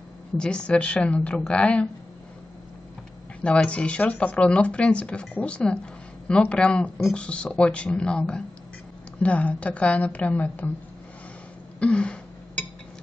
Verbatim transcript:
Здесь совершенно другая. Давайте еще раз попробуем. Ну, в принципе, вкусно, но прям уксуса очень много. Да, такая она прям это...